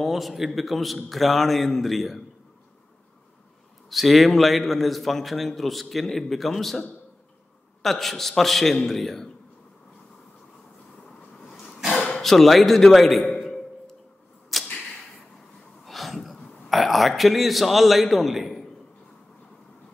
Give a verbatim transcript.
it becomes Granendriya. Same light when it is functioning through skin, it becomes touch, Sparshendriya. So light is dividing. Actually, it's all light only.